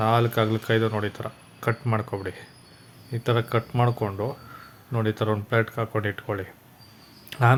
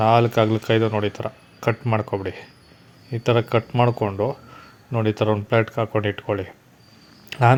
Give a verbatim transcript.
ನಾಲ್ಕು ಅಗಲಕಾಯ್ದು ನೋಡಿ ಈ ಥರ ಕಟ್ ಮಾಡ್ಕೊಬಿಡಿ. ಈ ಥರ ಕಟ್ ಮಾಡಿಕೊಂಡು ನೋಡಿ ಈ ಥರ ಒಂದು ಪ್ಲೇಟ್ಗೆ ಹಾಕ್ಕೊಂಡು ಇಟ್ಕೊಳ್ಳಿ.